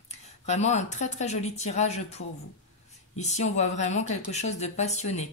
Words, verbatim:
Vraiment un très très joli tirage pour vous. Ici, on voit vraiment quelque chose de passionné.